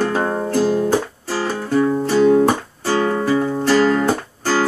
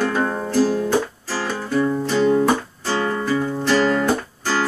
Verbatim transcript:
(no speech)